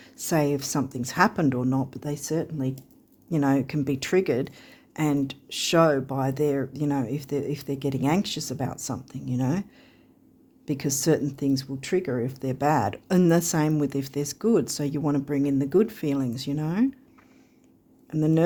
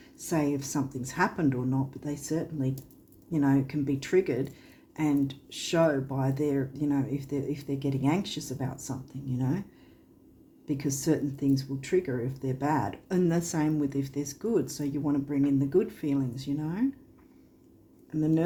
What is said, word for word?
say if something's happened or not, but they certainly, you know, can be triggered and show by their, you know, if they're, if they're getting anxious about something, you know, because certain things will trigger if they're bad. And the same with if there's good. So you want to bring in the good feelings, you know. And the